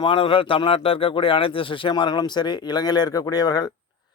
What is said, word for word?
மாணவர்கள், தமிழ்நாட்டில் இருக்கக்கூடிய அனைத்து சிஷ்யமார்களும் சரி, இலங்கையில் இருக்கக்கூடியவர்கள்,